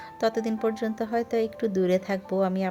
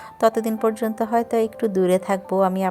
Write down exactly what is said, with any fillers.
ততদিন পর্যন্ত হয়তো একটু দূরে থাকবো। আমি